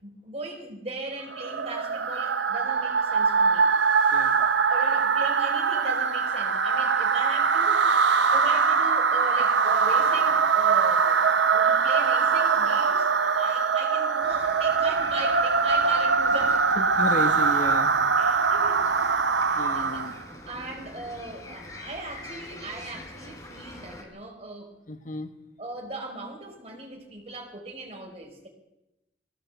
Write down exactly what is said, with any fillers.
Going there and playing basketball doesn't make sense for me, Yeah. or you know, playing anything doesn't make sense. I mean, if I have to, if I have to do uh, like uh, racing, uh, want to play racing games, I I can go take my bike, take my car and do that. Racing, yeah. Hmm. And uh, I actually, I actually feel that you know, uh, Mm-hmm. uh, the amount of money which people are putting in all this.